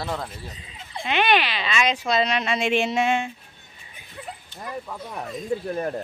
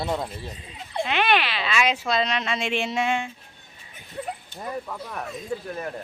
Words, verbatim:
பதினோராம் தேதி ஆகஸ்ட் பதினொன்றாம் தேதி என்ன பாப்பா எந்திரிச்சு விளையாடு